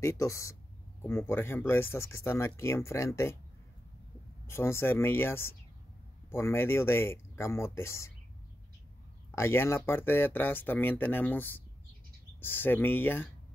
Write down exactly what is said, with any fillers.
como por ejemplo estas que están aquí enfrente, son semillas por medio de camotes. Allá en la parte de atrás también tenemos semilla